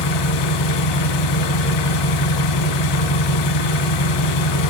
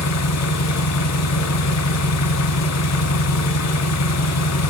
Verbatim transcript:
(no speech)